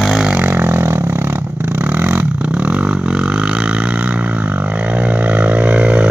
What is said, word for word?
(no speech)